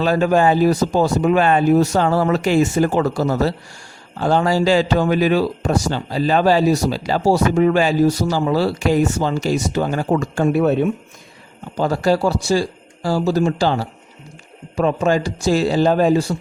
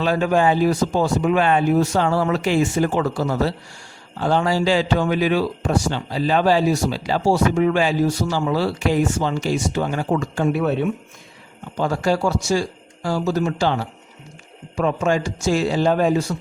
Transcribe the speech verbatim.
അതിൻ്റെ values possible വാല്യൂസാണ് നമ്മൾ കേസിൽ കൊടുക്കുന്നത്. അതാണ് അതിൻ്റെ ഏറ്റവും വലിയൊരു പ്രശ്നം. എല്ലാ വാല്യൂസും എല്ലാ പോസിബിൾ വാല്യൂസും നമ്മൾ കേസ് വൺ കേസ് ടു അങ്ങനെ കൊടുക്കേണ്ടി വരും. അപ്പോൾ അതൊക്കെ കുറച്ച് ബുദ്ധിമുട്ടാണ്. പ്രോപ്പറായിട്ട് ചെയ് എല്ലാ വാല്യൂസും